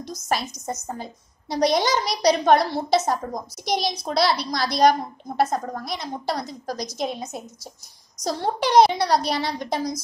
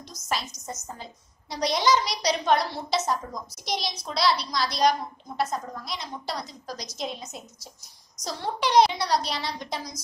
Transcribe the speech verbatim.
to Science Research Tamil. நம்ம எல்லாருமே பெரும்பாலும் முட்டை சாப்பிடுவோம். வெஜிடேரியன்ஸ் கூட அதிகமா அதிகமா முட்டை சாப்பிடுவாங்க. ஏன்னா முட்டை வந்து இப்ப வெஜிடேரியன்ல சேர்ந்துச்சு. ஸோ முட்டையில என்ன வகையான விட்டமின்ஸ்